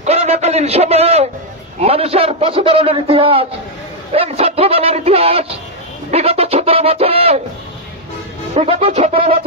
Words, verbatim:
করোনাকালীন সময়ে মানুষের পাশে দাঁড়ানোর ইতিহাস, এই ছাত্রদলের ইতিহাস বিগত সতেরো বছরে বিগত সতেরো বছর